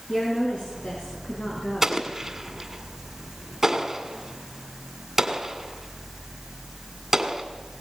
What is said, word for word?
Here, notice this could not go.